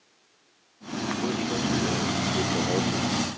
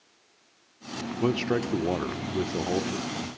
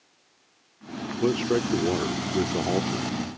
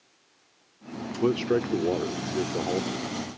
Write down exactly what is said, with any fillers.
Quench my thirst with the water with the altar.